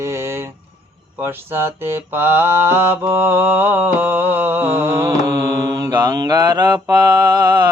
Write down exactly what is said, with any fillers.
পশ্চাতে পাব গঙ্গার পার।